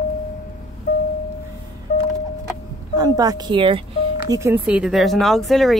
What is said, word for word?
And back here you can see that there's an auxiliary